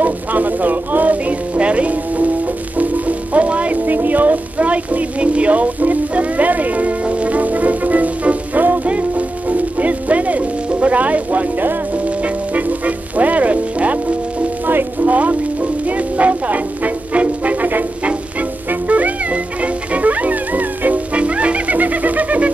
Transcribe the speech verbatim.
So comical, all these fairies. Oh, I think-o, strike me pink-o, it's the berries. So this is Venice, but I wonder where a chap might talk his motor.